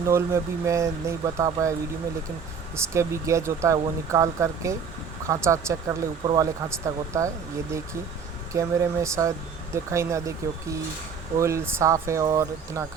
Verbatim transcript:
Known में भी मैं नहीं बता पाया वीडियो में, लेकिन इसके भी गेज होता है, वो निकाल करके खांचा चेक कर ले, ऊपर वाले खांचे तक होता है। ये देखिए कैमरे में शायद दिखाई ना दे क्योंकि ऑयल साफ़ है और इतना